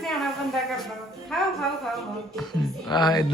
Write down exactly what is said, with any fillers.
ਸਿਆਣਾ ਬੰਦਾ ਕਰਦਾ ਖਾਓ ਖਾਓ ਖਾਓ